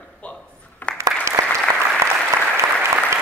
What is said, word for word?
applause.